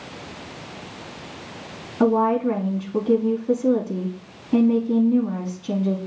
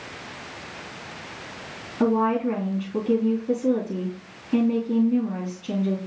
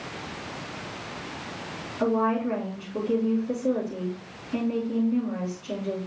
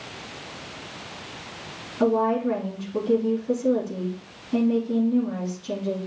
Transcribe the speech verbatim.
A wide range will give you facility in making numerous changes.